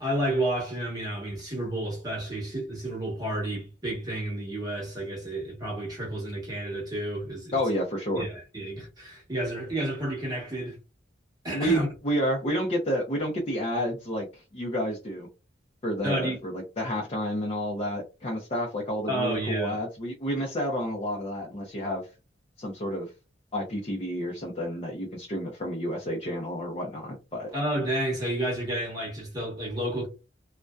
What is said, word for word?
I like watching them. You know, I mean, Super Bowl especially, the Super Bowl party, big thing in the U S. I guess it, it probably trickles into Canada too. It's, it's, oh yeah, for sure. Yeah, yeah, you guys are you guys are pretty connected. we we are. We don't get the we don't get the ads like you guys do for the no, you, for like the halftime and all that kind of stuff, like all the oh, really cool yeah. ads. We we miss out on a lot of that unless you have some sort of I P T V or something that you can stream it from a U S A channel or whatnot. But oh dang, so you guys are getting like just the like local